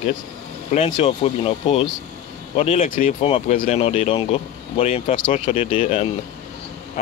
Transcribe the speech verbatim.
Yes, plenty of people been opposed, but they elect the former president or they don't go, but the infrastructure they did and